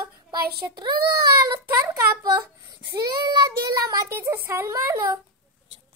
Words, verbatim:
Masyadro alu tar kapo sila dila mati sa salmano.